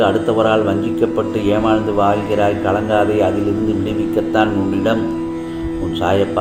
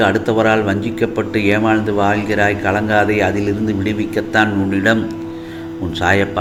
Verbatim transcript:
அடுத்தவரால் வஞ்சிக்கப்பட்டு ஏமாழ்ந்து வாழ்கிறாய், கலங்காதே, அதிலிருந்து விடுவிக்கத்தான் உன்னிடம் உன் சாயப்பா